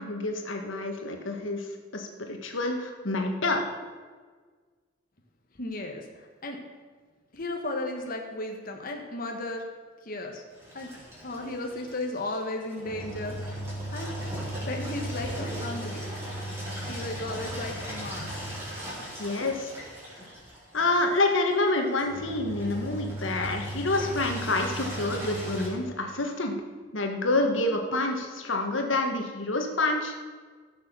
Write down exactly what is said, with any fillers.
gives advice like a, his a spiritual mentor. Yes. And hero father is like wisdom, and mother cares, and uh, hero sister is always in danger, and friend is like hungry. Hero is always like mask. Yes. Uh, like I remember one scene in the movie where hero's friend tries to flirt with villain's assistant. That girl gave a punch stronger than the hero's punch.